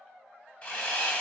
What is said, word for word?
(no speech)